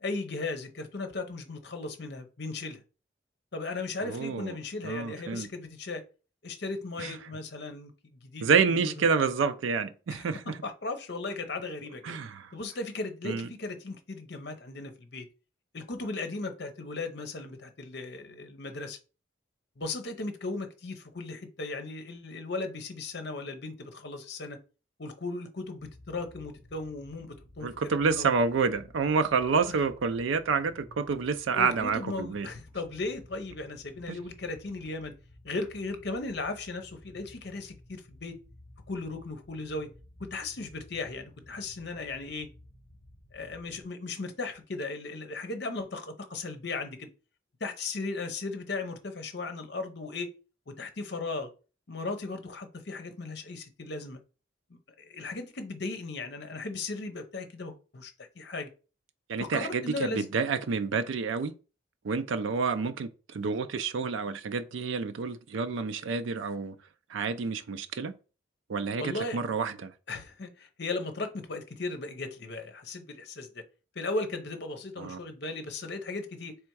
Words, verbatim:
أي جهاز الكرتونة بتاعته مش بنتخلّص منها، بنشيلها. طب أنا مش عارف ليه كنا أوه! بنشيلها آه، يعني هي بس فهمت. كانت بتتشال، اشتريت مايك مثلًا ك جديد زي النيش كده بالضبط يعني. ما أعرفش والله كانت عادة غريبة كده، تبُص تلاقي في كرا تلاقي إمم. في كراتين كتير اتجمّعت عندنا في البيت، الكتب القديمة بتاعة الولاد مثلًا بتاعة ال المدرسة، بصيت لقيتها متكومة كتير في كل حتة، يعني ال الولد بيسيب السَنة والّا البنت بتخلّص السَنة والكو الكتب بتتراكم وتتكوم وأمهم بتحطهم في والكتب كراتين لسه أو موجودة، هم آه. خلّصوا كليات وحاجات الكتب لسه قاعدة والكتب معاكم في موجو البيت. طب ليه طيب إحنا سايبينها ليه؟ والكراتين الياما دي، غير ك غير كمان العفش نفسه فيه لقيت في كراسي كتير في البيت، في كل ركن وفي كل زاوية، كنت حاسس مش بارتياح يعني، كنت حاسس إن أنا يعني إيه، آآ مش م مش مرتاح في كده، ال ال الحاجات دي عاملة طاقة طاقة سلبية عندي كده. تحت السرير أنا السرير بتاعي مرتفع شوية عن الأرض وإيه، وتحتيه فراغ، مراتي برضه حاطة فيه حاجات ما لهاش أي ستين لازمة، الحاجات دي كانت بتضايقني، يعني أنا أنا أحب السرير يبقى بتاعي كده ما فيهوش تحتيه حاجة، يعني أنت الحاجات فقررت دي إن أنا كانت لازم بتضايقك من بدري أوي، وأنت اللي هو ممكن ضغوط الشغل أو الحاجات دي هي اللي بتقول يالّا مش قادر أو عادي مش مشكلة، والّا هي جات لك والله مرّة واحدة؟ هي لمّا اتراكمت وبقت كتير بقى جات لي بقى، حسيت بالإحساس ده، في الأول كانت بتبقى بسيطة ومش آه. واخد بالي، بس لقيت حاجات كتير،